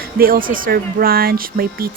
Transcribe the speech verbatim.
They also serve brunch, may pizza